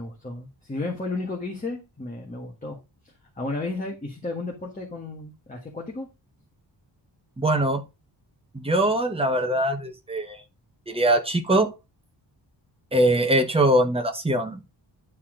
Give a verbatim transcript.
Me gustó. Si bien fue el único que hice, me, me gustó. ¿Alguna vez hiciste algún deporte con así acuático? Bueno, yo la verdad, desde, diría chico, eh, he hecho natación.